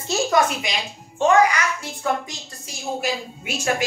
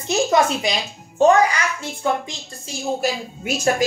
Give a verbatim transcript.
ski cross event, four athletes compete to see who can reach the